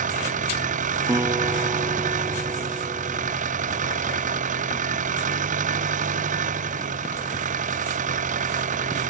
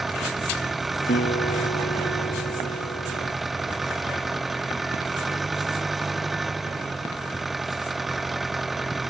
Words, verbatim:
(no speech)